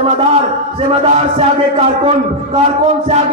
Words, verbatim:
जिम्मेदार जिम्मेदार से आगे कारकुन, कारकुन से आगे